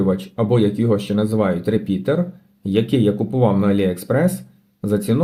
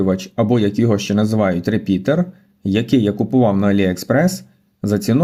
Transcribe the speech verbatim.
або як його ще називають репітер, який я купував на AliExpress за ціною